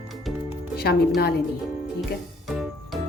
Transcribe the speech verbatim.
शामी बना लेनी है। ठीक है,